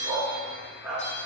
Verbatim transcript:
(no speech)